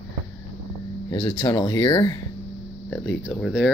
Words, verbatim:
There's a tunnel here that leads over there.